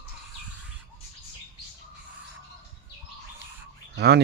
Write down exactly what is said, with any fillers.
เอา